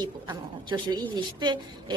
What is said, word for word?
あの挙手維持して、